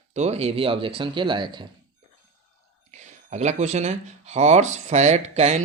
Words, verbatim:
तो ये भी ऑब्जेक्शन के लायक है। अगला क्वेश्चन है, हॉर्स फैट कैन